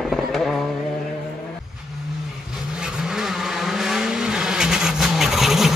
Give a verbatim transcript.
(no speech)